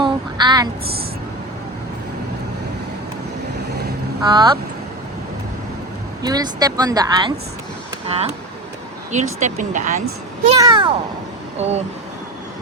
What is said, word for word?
Oh, ants. Up. You will step on the ants? Huh? You'll step in the ants? No. Oh.